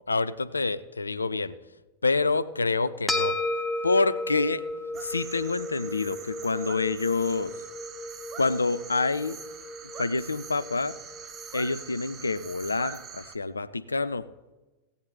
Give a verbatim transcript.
Ahorita te, te digo bien, pero creo que no. Porque sí tengo entendido que cuando ellos, cuando hay, fallece un papa, ellos tienen que volar hacia el Vaticano.